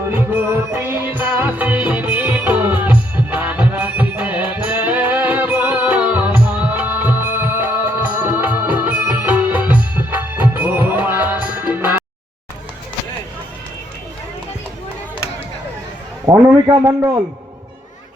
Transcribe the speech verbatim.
অনামিকা মণ্ডল।